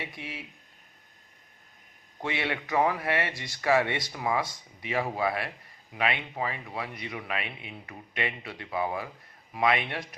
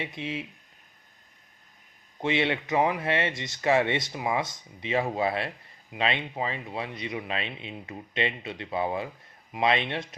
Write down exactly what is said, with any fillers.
कि कोई इलेक्ट्रॉन है जिसका रेस्ट मास दिया हुआ है nine point one zero nine into ten to the power minus